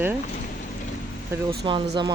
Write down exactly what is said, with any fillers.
Tabii Osmanlı zamanı